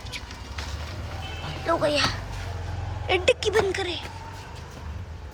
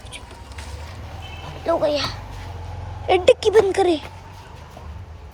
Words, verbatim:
Low भैया dicky बंद करें।